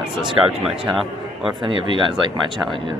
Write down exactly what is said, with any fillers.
Subscribe to my channel, or if any of you guys like my channel, you